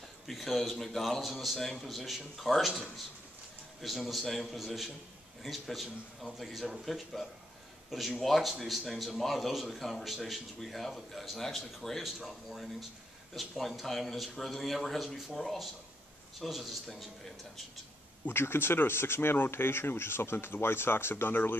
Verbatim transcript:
Because McDonald's in the same position, Karstens is in the same position, and he's pitching, I don't think he's ever pitched better. But as you watch these things and monitor, those are the conversations we have with guys. And actually, Correa's thrown more innings at this point in time in his career than he ever has before also. So those are just things you pay attention to. Would you consider a six-man rotation, which is something that the White Sox have done earlier?